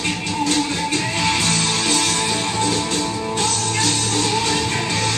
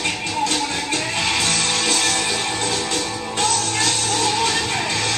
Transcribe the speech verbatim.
(no speech)